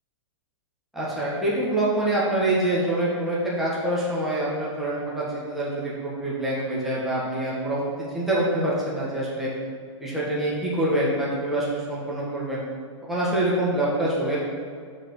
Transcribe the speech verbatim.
আচ্ছা, creative block মানে আপনার এই যে জন্য কোন একটা কাজ করার সময় আপনার ধরেন হঠাৎ চিন্তাধারা যদি পুরোপুরি ব্ল্যাংক হয়ে যায় বা আপনি আর পরবর্তী চিন্তা করতে পারছেন না যে আসলে বিষয়টা নিয়ে কি করবেন বা কিভাবে আসলে সম্পন্ন করবেন। তখন আসলে এরকম ব্লকটা চলে।